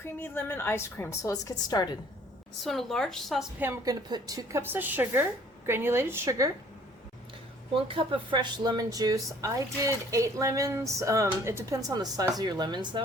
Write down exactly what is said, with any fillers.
Creamy lemon ice cream. So let's get started. So in a large saucepan, we're going to put two cups of sugar, granulated sugar, one cup of fresh lemon juice. I did eight lemons. Um, it depends on the size of your lemons though.